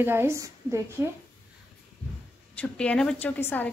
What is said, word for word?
guys देखिए छुट्टी है ना बच्चों की, सारे